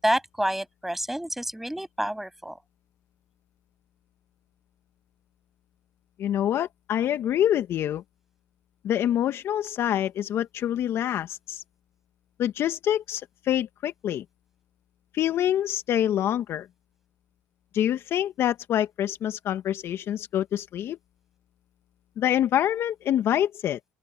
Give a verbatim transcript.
That quiet presence is really powerful. You know what? I agree with you. The emotional side is what truly lasts. Logistics fade quickly, feelings stay longer. Do you think that's why Christmas conversations go to sleep? The environment invites it.